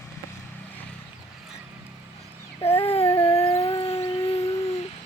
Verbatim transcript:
(no speech)